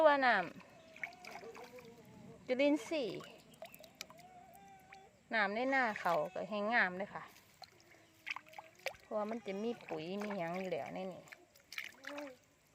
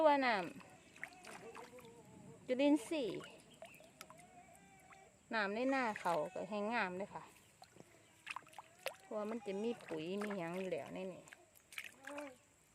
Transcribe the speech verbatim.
ว่าน้ำจุลินทรีย์น้ำในหน้าเขาก็แห้งงามเลยค่ะเพราะว่ามันจะมีปุ๋ยมีหยังอยู่แล้วในนี้